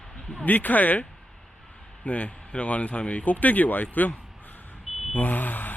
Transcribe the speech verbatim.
미카엘 네, 이라고 하는 사람이 꼭대기에 와 있고요. 와.